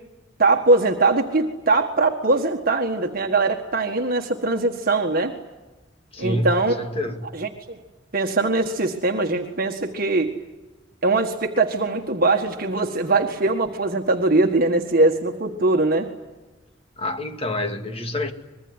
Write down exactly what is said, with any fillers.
tá aposentado e que tá para aposentar ainda. Tem a galera que tá indo nessa transição, né? Sim, com Então, certeza. a gente, pensando nesse sistema, a gente pensa que é uma expectativa muito baixa de que você vai ter uma aposentadoria do I N S S no futuro, né? Ah, então, é justamente.